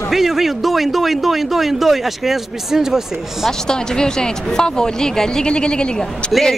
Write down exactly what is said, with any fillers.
Venham, venham, doem, doem, doem, doem, doem. As crianças precisam de vocês. Bastante, viu, gente? Por favor, liga, liga, liga, liga, liga. Liga.